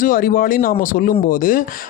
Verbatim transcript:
first அறிவாளி நாம் சொல்லும்போது